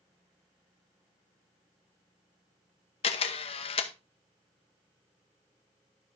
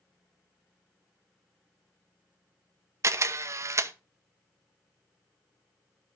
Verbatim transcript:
(no speech)